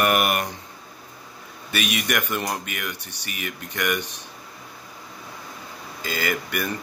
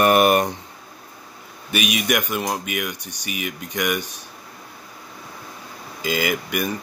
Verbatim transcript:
uh, then you definitely won't be able to see it because it been